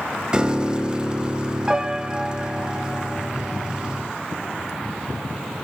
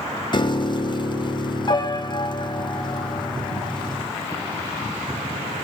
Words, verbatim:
(no speech)